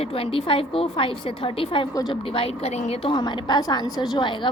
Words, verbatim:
twenty five को five से thirty five को जब डिवाइड करेंगे तो हमारे पास आंसर जो आएगा